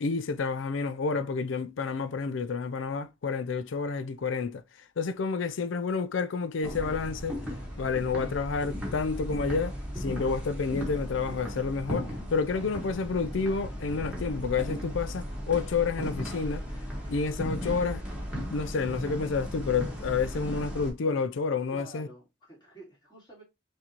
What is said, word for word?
y se trabaja menos horas, porque yo en Panamá, por ejemplo, yo trabajo en Panamá cuarenta y ocho horas, aquí cuarenta. Entonces como que siempre es bueno buscar como que ese balance, vale, no voy a trabajar tanto como allá, siempre voy a estar pendiente de mi trabajo, de hacerlo mejor, pero creo que uno puede ser productivo en menos tiempo, porque a veces tú pasas ocho horas en la oficina y en esas ocho horas, no sé, no sé qué pensarás tú, pero a veces uno no es productivo a las ocho horas, uno a veces... Claro, ju- ju- justamente